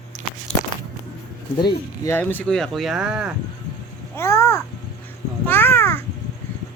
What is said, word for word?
Dali, iyain mo si kuya. Kuya! Yo! Oh,